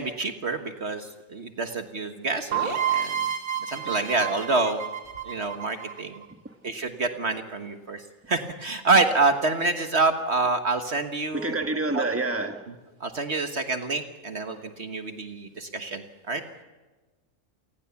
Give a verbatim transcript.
be cheaper because it doesn't use gasoline and something like that. Although, you know, marketing, they should get money from you first. All right, uh, ten minutes is up. Uh, I'll send We can you. continue on that. Yeah. I'll send you the second link, and then we'll continue with the discussion. All right.